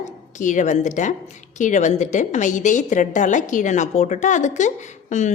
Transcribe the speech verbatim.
கீழே வந்துட்டேன். கீழே வந்துட்டு நம்ம இதே த்ரெட்டால் கீழே நான் போட்டுட்டு அதுக்கு